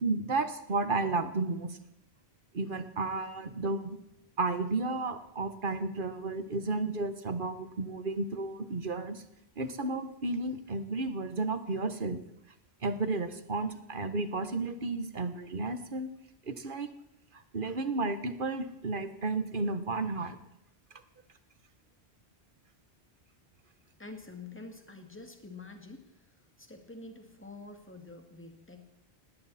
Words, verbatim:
That's what I love the most. Even uh, the idea of time travel isn't just about moving through years, it's about feeling every version of yourself, every response, every possibilities, every lesson. It's like living multiple lifetimes in a one heart. And sometimes I just imagine stepping into far further where tech